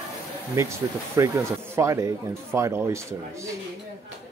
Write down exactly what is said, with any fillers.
mixed with the fragrance of fried egg and fried oysters.